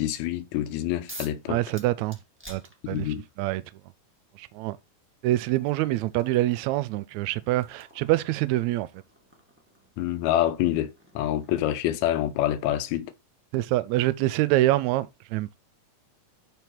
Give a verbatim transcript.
dix-huit ou dix-neuf à Ouais, l'époque. ça date, hein. Ça date, là, les Mhm. FIFA et tout, hein. Franchement, c'est c'est des bons jeux, mais ils ont perdu la licence, donc euh, je sais pas, je sais pas ce que c'est devenu en fait. Mhm. Ah, aucune idée. Ah, on peut vérifier ça et en parler par la suite. C'est ça. Bah, je vais te laisser d'ailleurs, moi. Je vais me